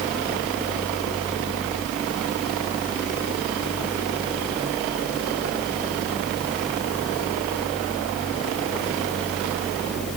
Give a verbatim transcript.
(no speech)